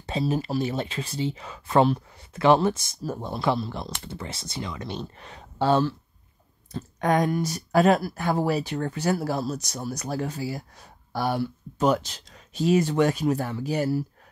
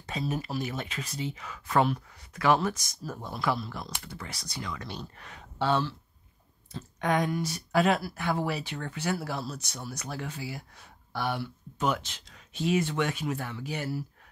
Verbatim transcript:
dependent on the electricity from the gauntlets. Well, I'm calling them gauntlets, but the bracelets, you know what I mean. Um, and I don't have a way to represent the gauntlets on this Lego figure, um, but he is working with Armageddon,